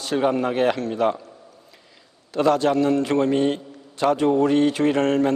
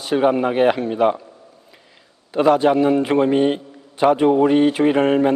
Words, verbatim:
실감나게 합니다. 뜻하지 않는 죽음이 자주 우리 주위를